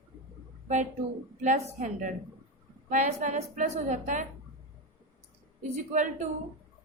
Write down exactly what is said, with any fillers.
by two plus hundred, minus minus plus हो जाता है, इज इक्वल टू